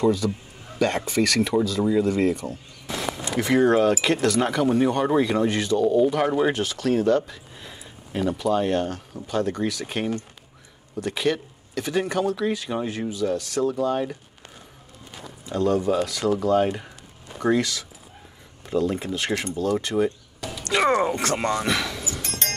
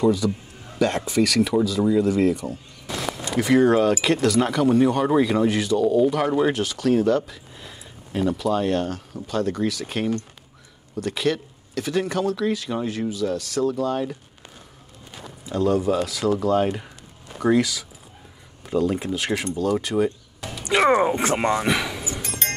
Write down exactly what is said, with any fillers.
towards the back, facing towards the rear of the vehicle. If your uh, kit does not come with new hardware, you can always use the old hardware. Just clean it up and apply uh, apply the grease that came with the kit. If it didn't come with grease, you can always use uh, Siliglide. I love uh, Siliglide grease. Put a link in the description below to it. Oh, come on.